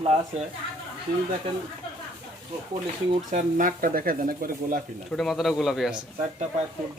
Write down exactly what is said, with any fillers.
আছে তিনি দেখেন পলিশিং উঠছে আর নাকটা দেখা দেন একবারে গোলাপি না, ছোট মাথাটা গোলাপি আছে, চারটা পায়ের